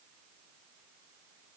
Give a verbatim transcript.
(no speech)